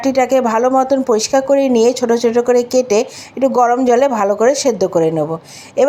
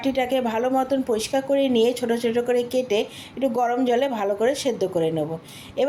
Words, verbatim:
মাটিটাকে ভালো মতন পরিষ্কার করে নিয়ে ছোট ছোট করে কেটে একটু গরম জলে ভালো করে সেদ্ধ করে নেব। এবার